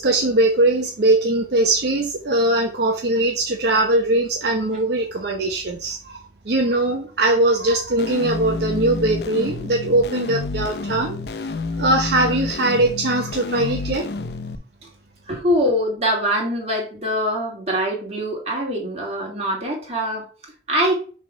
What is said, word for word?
Cushing bakeries, baking pastries, uh, and coffee leads to travel dreams and movie recommendations. You know, I was just thinking about the new bakery that opened up downtown. Uh, have you had a chance to try it yet? Oh, the one with the bright blue awning. Uh, not that. Uh, I